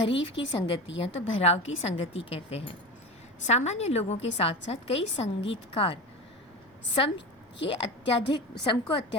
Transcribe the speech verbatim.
हरीफ की संगति या तो भराव की संगति कहते हैं। सामान्य लोगों के साथ साथ कई संगीतकार सम के अत्याधिक सम को अत्याधिक